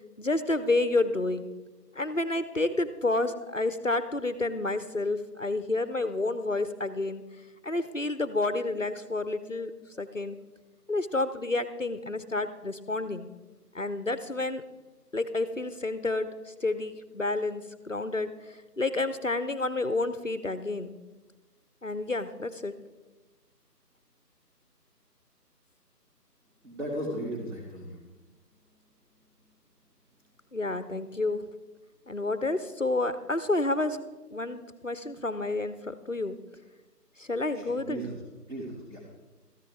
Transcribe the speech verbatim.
just the way you're doing. And when I take that pause, I start to return myself. I hear my own voice again, and I feel the body relax for a little second. And I stop reacting and I start responding. And that's when, like, I feel centered, steady, balanced, grounded, like I'm standing on my own feet again. And yeah, that's it. That was great insight from you. Yeah, thank you. And what else? So, uh, also, I have a s- one question from my end fro- to you. Shall I go with it? Please, please, yeah.